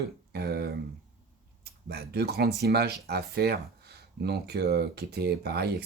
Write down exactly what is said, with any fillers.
euh, bah, deux grandes images à faire, donc euh, qui étaient pareil